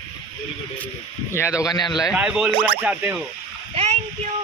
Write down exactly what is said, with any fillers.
या दोघांनी आणलाय. काय बोलना चाहते हो? थँक्यू.